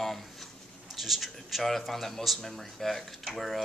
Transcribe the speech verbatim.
Um, just tr try to find that muscle memory back to where. Uh,